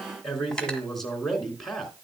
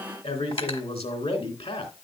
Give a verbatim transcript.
everything was already packed.